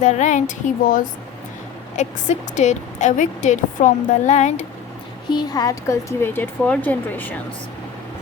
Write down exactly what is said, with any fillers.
the rent, he was executed, evicted from the land he had cultivated for generations.